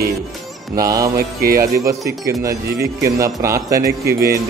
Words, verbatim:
നാം ഒക്കെ അധിവസിക്കുന്ന ജീവിക്കുന്ന പ്രാർത്ഥനയ്ക്ക് വേണ്ടി